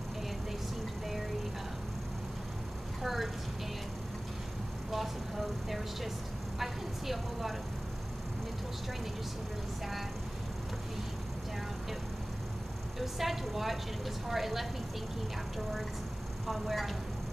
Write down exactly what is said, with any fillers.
and they seemed very um, hurt and loss of hope. There was just, I couldn't see a whole lot of mental strain. They just seemed really sad, beat down. It, it was sad to watch, and it was hard. It left me thinking afterwards on where I'm